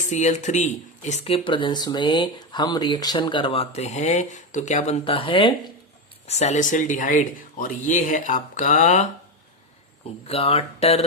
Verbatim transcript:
C L three इसके presence में हम रिएक्शन करवाते हैं तो क्या बनता है, सैलिसिलडिहाइड, और ये है आपका गार्टर